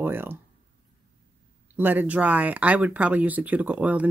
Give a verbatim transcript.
oil. Let it dry. I would probably use the cuticle oil the